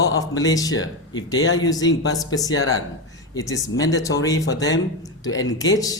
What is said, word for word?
law of Malaysia, if they are using bus persiaran, it is mandatory for them to engage